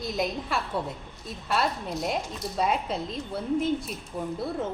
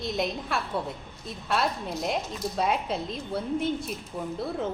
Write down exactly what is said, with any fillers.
ಈ ಲೈನ್ ಹಾಕ್ಕೋಬೇಕು. ಇದಾದಮೇಲೆ ಇದು ಬ್ಯಾಕಲ್ಲಿ ಒಂದು ಇಂಚ್ ಇಟ್ಕೊಂಡು ರೌ